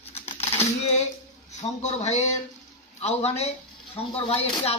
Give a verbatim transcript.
শঙ্কর ভাইয়ের আহ্বানে শঙ্কর ভাই একটি